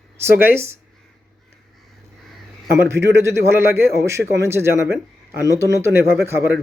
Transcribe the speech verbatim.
so guys, আমার ভিডিওটা যদি ভালো লাগে অবশ্যই কমেন্টসে জানাবেন, আর নতুন নতুন এভাবে খাবারের